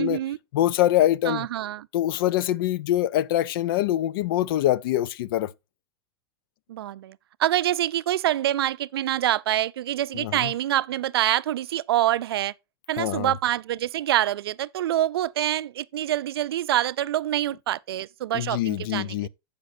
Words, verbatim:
में हुँ, हुँ। बहुत सारे आइटम, हाँ, हाँ। तो उस वजह से भी जो अट्रैक्शन है लोगों की बहुत हो जाती है उसकी तरफ। बहुत बढ़िया। अगर जैसे कि कोई संडे मार्केट में ना जा पाए क्योंकि जैसे कि हाँ, हाँ। टाइमिंग आपने बताया थोड़ी-सी ऑड है, है ना? हाँ, सुबह हाँ। पाँच बजे से ग्यारह बजे तक, तो लोग होते हैं इतनी जल्दी-जल्दी ज़्यादातर लोग नहीं उठ पाते सुबह जी, शॉपिंग के जी, जाने जी। के लिए।